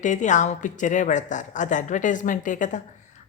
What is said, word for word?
పెట్టేది ఆమె పిక్చరే పెడతారు. అది అడ్వర్టైజ్మెంటే కదా.